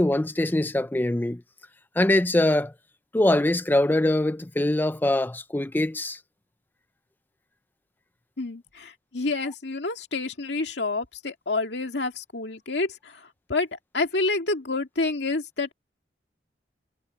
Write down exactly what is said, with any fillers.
One station is up near me, and it's uh, too always crowded uh, with full of uh, school kids. Hmm. Yes, you know, stationery shops, they always have school kids. But I feel like the good thing is that